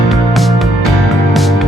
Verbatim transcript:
(no speech)